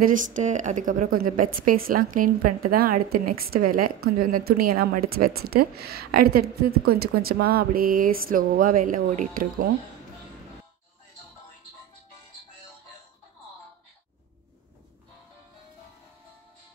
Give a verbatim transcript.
விரிச்சிட்டு அதுக்கப்புறம் கொஞ்சம் bed ஸ்பேஸ்லாம் clean பண்ணிட்டு தான் அடுத்து நெக்ஸ்ட் வேலை. கொஞ்சம் இந்த துணியெல்லாம் மடித்து வச்சுட்டு அடுத்தடுத்து கொஞ்சம் கொஞ்சமாக அப்படியே ஸ்லோவாக வேலை ஓடிட்டுருக்கோம்.